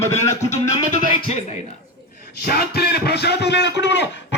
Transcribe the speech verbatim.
కుటుంబం నెమ్మది దయచేయండి ఆయన. శాంతి లేని ప్రశాంతం లేని కుటుంబంలో